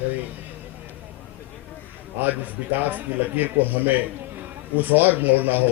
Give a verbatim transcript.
आज इस विकास की लकीर को हमें उस और मोड़ना हो।